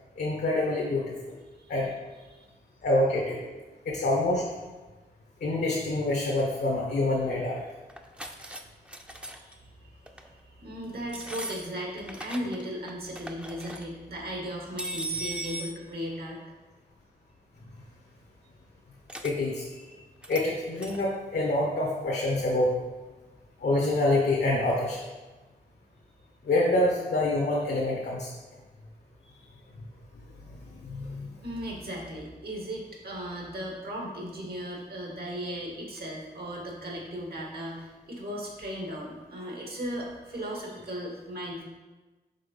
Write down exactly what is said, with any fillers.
incredibly beautiful and evocative. It's almost indistinguishable from human made art. Mm, that's both exciting and a little unsettling, isn't it? The idea of machines being able to create art. It is. It brings up a lot of questions about originality and authorship. Where does the human element comes? Mm, exactly. Is it uh, the prompt engineer, uh, the A I itself, or the collective data it was trained on? Uh, it's a philosophical minefield.